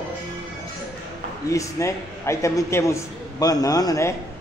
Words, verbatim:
Isso, né? Aí também temos banana, né?